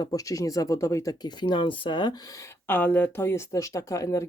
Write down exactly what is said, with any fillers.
na płaszczyźnie zawodowej takie finanse, ale to jest też taka energia